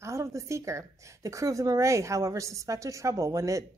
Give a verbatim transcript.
out of the Seeker. The crew of the Moray, however, suspected trouble when it